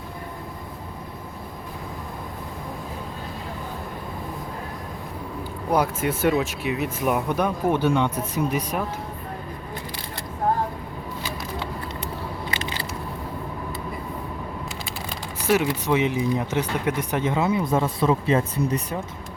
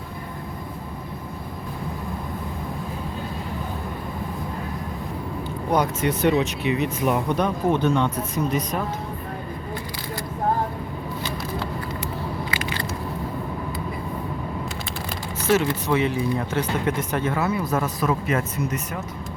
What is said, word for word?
У акції сирочки від Злагода по одинадцять сімдесят. Сир від Своя Лінія триста п'ятдесят грамів, зараз сорок п'ять сімдесят.